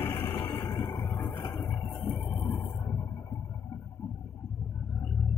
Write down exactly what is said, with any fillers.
(no speech)